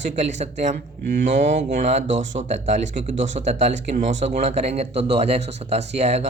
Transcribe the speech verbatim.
क्या लिख सकते हैं हम, नौ गुणा दो सौ तैंतालीस, क्योंकि दो सौ तैंतालीस के नौ सौ गुणा करेंगे तो दो हज़ार एक सौ सतासी आएगा।